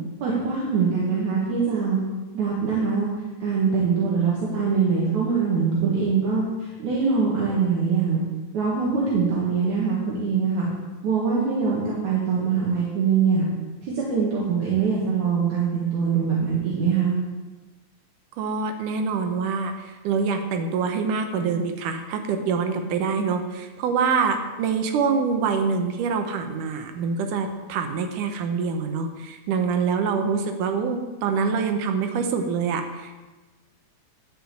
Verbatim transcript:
เปิดกว้างเหมือนกันนะคะที่จะรับนะคะการแต่งตัวหรือรับสไตล์ใหม่ๆเข้ามาเหมือนคุณเองก็ได้ลองอะไรหลายๆอย่างแล้วพอพูดถึงตอนเนี้ยนะคะคุณเองอะค่ะมองว่าถ้าย้อนกลับไปตอนมหาลัยคุณยังอยากที่จะเป็นตัวของตัวเองและอยากจะลองการแต่งตัวดูแบบนั้นอีกไหมคะก็แน่นอนว่าเราอยากแต่งตัวให้มากกว่าเดิมอีกค่ะถ้าเกิดย้อนกลับไปได้เนาะเพราะว่าในช่วงวัยหนึ่งที่เราผ่านมามันก็จะผ่านได้แค่ครั้งเดียวอะเนาะดังนั้นแล้วเรารู้สึกว่าโอ้ตอนนั้นเรายังทำไม่ค่อยสุดเลยอะ